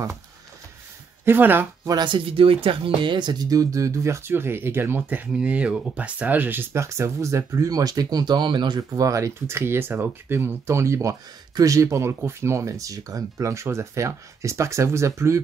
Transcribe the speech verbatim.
Et voilà, voilà, cette vidéo est terminée, cette vidéo d'ouverture est également terminée au, au passage. J'espère que ça vous a plu, moi j'étais content, maintenant je vais pouvoir aller tout trier, ça va occuper mon temps libre que j'ai pendant le confinement, même si j'ai quand même plein de choses à faire. J'espère que ça vous a plu.